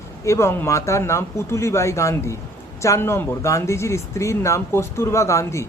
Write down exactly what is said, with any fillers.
এবং মাতার নাম পুতলিবাই গান্ধী। চার নম্বর, গান্ধীজির স্ত্রীর নাম কস্তুরবা গান্ধী।